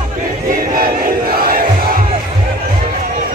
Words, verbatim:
(no speech)